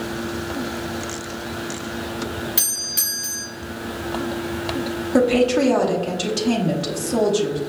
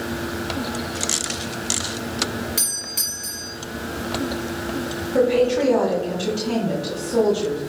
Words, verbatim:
For patriotic entertainment of soldiers,